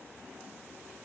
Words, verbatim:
(no speech)